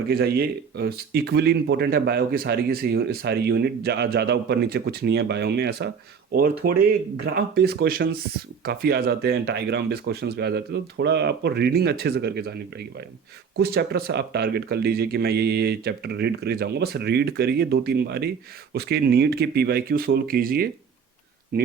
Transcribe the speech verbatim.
के जाइए equally important है बायो की सारी की सारी यूनिट, ज़्यादा ऊपर नीचे कुछ नहीं है बायो में ऐसा। और थोड़े ग्राफ बेस्ड क्वेश्चंस काफ़ी आ जाते हैं, डायग्राम बेस्ड क्वेश्चंस भी आ जाते हैं, तो थोड़ा आपको रीडिंग अच्छे से करके जानी पड़ेगी बायो में। कुछ चैप्टर्स आप टारगेट कर लीजिए कि मैं ये ये चैप्टर रीड करके जाऊँगा, बस रीड करिए दो तीन बार ही, उसके नीट के पी वाई क्यू सोल्व कीजिए,